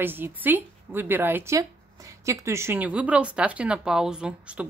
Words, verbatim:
позиций. Выбирайте. Те, кто еще не выбрал, ставьте на паузу, чтобы